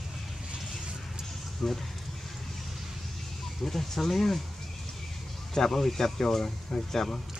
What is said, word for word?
Nhất Nhất là sao lấy chạp không thì chạp trồ rồi chạp không